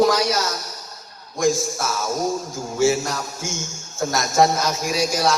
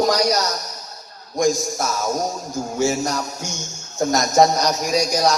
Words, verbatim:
lumayan wis tau duwe nabi senajan akhirnya kelan